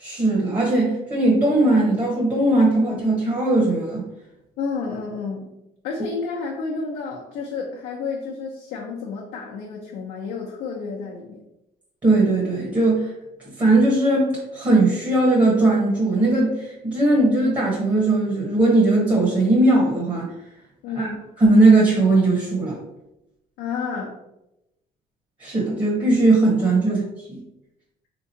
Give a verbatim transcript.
是的，而且就你动嘛，你到处动啊，跑跑跳跳的什么的。嗯嗯嗯，而且应该还会用到，就是还会就是想怎么打那个球嘛，也有策略在里面。对对对，就反正就是很需要这个专注。那个真的，你就是打球的时候，如果你这个走神一秒的话，啊，嗯可能那个球你就输了。啊，是的，就必须很专注才行。